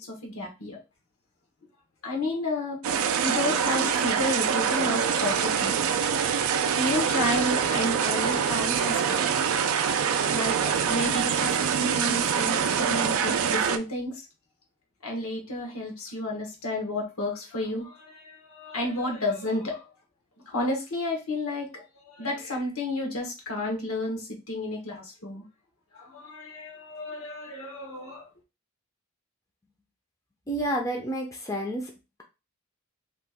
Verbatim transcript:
of a gap year. I mean, uh, we don't have either religion or philosophy. Real time and early times as well. Like maybe different things and later helps you understand what works for you and what doesn't. Honestly, I feel like that's something you just can't learn sitting in a classroom. Yeah, that makes sense.